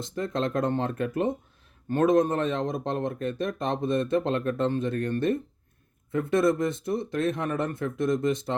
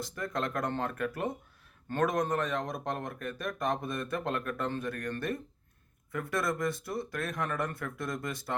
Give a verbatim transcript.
వస్తే కలకడ మార్కెట్లో మూడు వందల యాభై రూపాయల వరకు అయితే టాప్ ధర అయితే పలకటం జరిగింది. Fifty rupees to three hundred and fifty rupees top